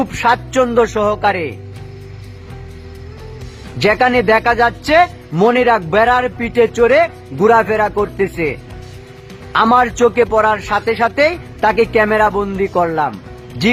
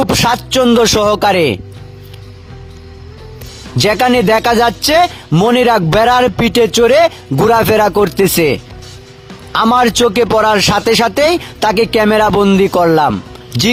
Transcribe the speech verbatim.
খুব স্বাচ্ছন্দ্য সহকারে, যেখানে দেখা যাচ্ছে মনিরাক বেড়ার পিঠে চড়ে ঘোরাফেরা করতেছে। আমার চোখে পড়ার সাথে সাথেই তাকে ক্যামেরা বন্দি করলাম।